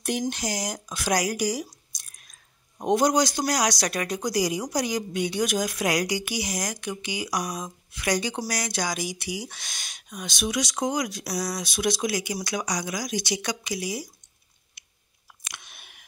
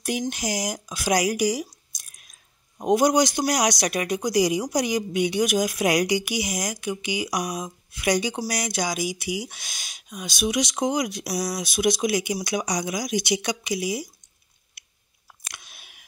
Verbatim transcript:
दिन है Friday. Over voice तो मैं आज सैटरडे को दे रही हूँ, पर ये वीडियो जो है फ्राइडे की है, क्योंकि फ्राइडे को मैं जा रही थी आ, सूरज को आ, सूरज को लेके मतलब आगरा री चेकअप के लिए।